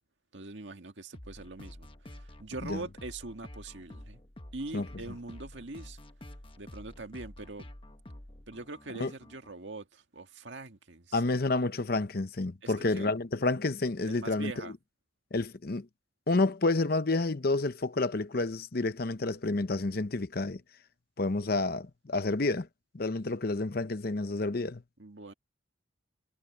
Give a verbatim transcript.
Entonces me imagino que este puede ser lo mismo. Yo Robot ya. es una posible. Y no, pues, en un mundo feliz, de pronto también, pero, pero yo creo que debería ser Yo Robot o Frankenstein. A mí me suena mucho Frankenstein, es porque que realmente Frankenstein es, es literalmente el, uno puede ser más vieja y dos, el foco de la película es directamente la experimentación científica de podemos a, hacer vida. Realmente lo que se hace en Frankenstein es hacer vida. Bueno.